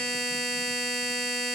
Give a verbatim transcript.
(no speech)